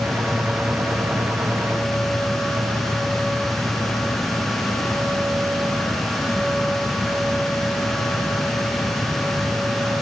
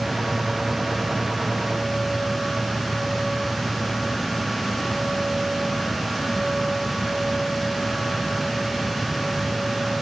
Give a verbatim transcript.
(no speech)